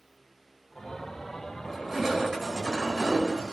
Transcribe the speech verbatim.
(no speech)